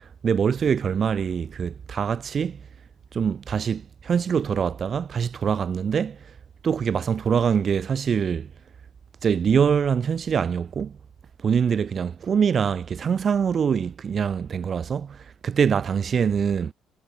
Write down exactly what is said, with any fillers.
내 머릿속의 결말이 그 다 같이 좀 다시 현실로 돌아왔다가 다시 돌아갔는데 또 그게 막상 돌아간 게 사실 진짜 리얼한 현실이 아니었고 본인들의 그냥 꿈이랑 이렇게 상상으로 이- 그냥 된 거라서 그때 나 당시에는